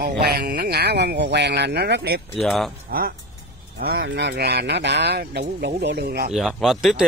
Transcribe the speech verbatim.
Quèn nó ngã qua một quèn là nó rất đẹp. Dạ. Đó. Đó, nó là nó đã đủ đủ độ đường rồi. Dạ. Và tiếp theo